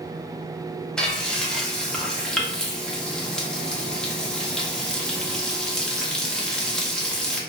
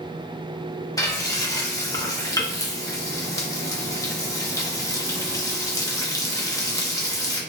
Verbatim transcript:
(no speech)